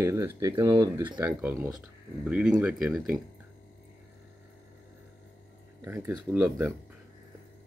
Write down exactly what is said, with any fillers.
It has taken over this tank almost, breeding like anything. Tank is full of them.